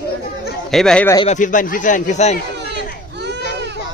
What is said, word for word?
Heba, heba, heba, fish bain, fish bain, fish bain.